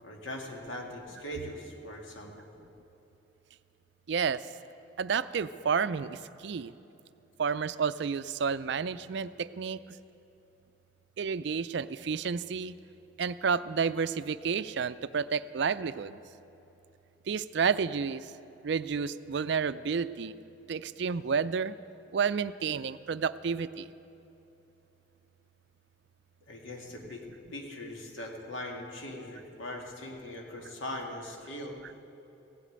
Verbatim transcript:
or adjusting planting schedules, for example. Yes, adaptive farming is key. Farmers also use soil management techniques, irrigation efficiency, and crop diversification to protect livelihoods. These strategies reduce vulnerability to extreme weather while maintaining productivity. I guess the big picture is that climate change requires thinking across time and scale.